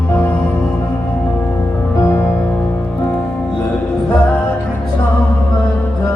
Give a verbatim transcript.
และแพ้คือธรรมดา